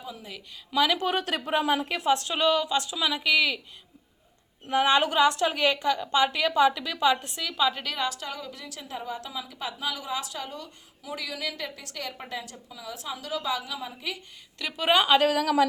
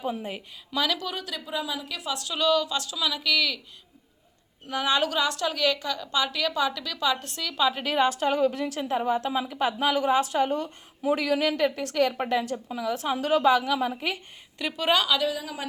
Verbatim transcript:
పొందాయి. మణిపూర్, త్రిపుర మనకి ఫస్ట్లో ఫస్ట్ మనకి నాలుగు రాష్ట్రాలకి ఏ పార్టీ ఏ, party B, party C, party D రాష్ట్రాలకు విభజించిన తర్వాత మనకి పద్నాలుగు రాష్ట్రాలు, మూడు యూనియన్ టెరిటరీస్గా ఏర్పడ్డాయని చెప్పుకున్నాం కదా. సో అందులో భాగంగా మనకి త్రిపుర, అదేవిధంగా